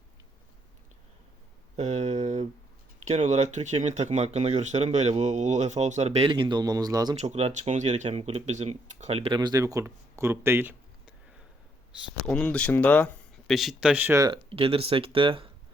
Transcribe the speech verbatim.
Ee, Genel olarak Türkiye milli takımı hakkında görüşlerim böyle. Bu UEFA Uluslar B Ligi'nde olmamız lazım. Çok rahat çıkmamız gereken bir kulüp. Bizim kalibremizde bir grup, grup değil. Onun dışında Beşiktaş'a gelirsek de